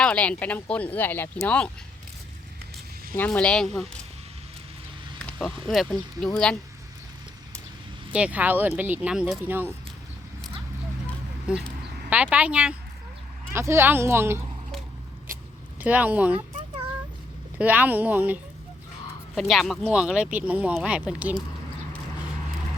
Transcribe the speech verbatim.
ข้าวแลนไปน้ำก้นเอื้อยแหละพี่น้องย้ำมือแรงพอเอื้อยเพิ่นอยู่เพื่อนแก่ขาวเอิญไปหลิดน้ำเด้อพี่น้องไปไปงานเอาถือเอาหมวงนี่ถือเอาหมวงนี่ถือเอาหมวงนี่เพิ่นอยากหมักม่วงก็เลยปิดหมักม่วงไว้ให้เพิ่นกิน